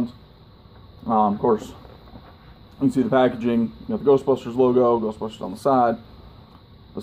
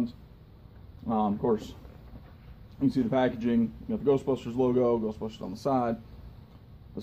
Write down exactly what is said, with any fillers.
Um, of course, you can see the packaging. You got the Ghostbusters logo, Ghostbusters on the side.